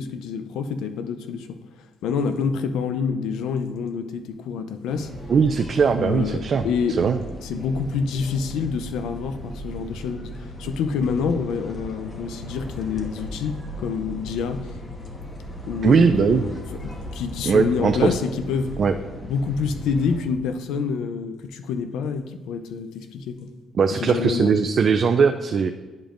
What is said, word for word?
ce que disait le prof et tu n'avais pas d'autre solution. Maintenant, on a plein de prépas en ligne où des gens ils vont noter tes cours à ta place. Oui, c'est clair, bah oui, c'est clair, et c'est vrai. C'est beaucoup plus difficile de se faire avoir par ce genre de choses. Surtout que maintenant, on, va, on, va, on peut aussi dire qu'il y a des outils comme D I A oui, bah oui. qui, qui sont ouais, mis en place et qui peuvent ouais. beaucoup plus t'aider qu'une personne euh, que tu connais pas et qui pourrait t'expliquer. Bah, c'est clair que c'est légendaire. C'est...